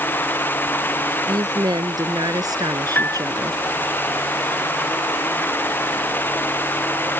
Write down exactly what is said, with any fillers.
These men did not astonish each other.